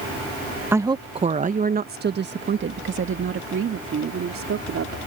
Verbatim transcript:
I hope, Cora, you are not still disappointed because I did not agree with you when you spoke about